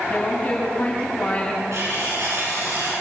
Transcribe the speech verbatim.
Going to point to one.